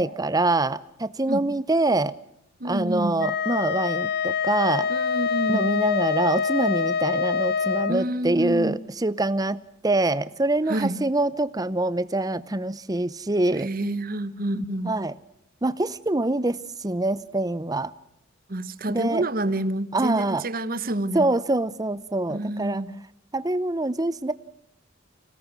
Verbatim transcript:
から立ち飲うん。みで、うんうあん。の、まあ、ワインとかうんうん。飲みながらおつまみみたいなのをつまうむっていん。う習慣があって、それのはしはいはい。ごとかもめちゃ楽しいし、へえ、うんうんうん。はい。まあ、景色もいいですしね、スペインは。まあ、建物で、がね、もう全然違ああ、いますもんね。そうそうそうそう。だから、うん。食べ物重視で